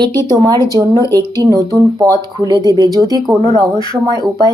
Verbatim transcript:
এটি তোমার জন্য একটি নতুন পথ খুলে দেবে। যদি কোনো রহস্যময় উপায়